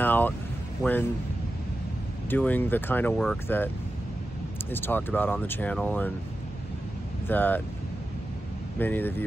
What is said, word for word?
out when doing the kind of work that is talked about on the channel and that many of the viewers